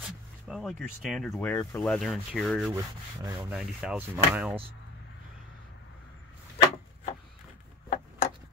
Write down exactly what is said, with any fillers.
It's about like your standard wear for leather interior with, I don't know, ninety thousand miles.